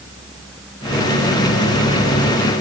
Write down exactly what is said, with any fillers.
(no speech)